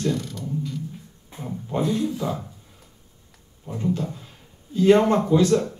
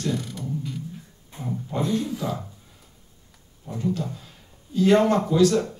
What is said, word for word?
Sempre. Não, não, pode juntar. Pode juntar. E é uma coisa